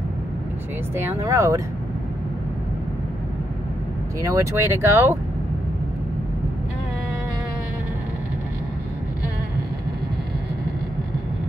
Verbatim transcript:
Make sure you stay on the road. Do you know which way to go?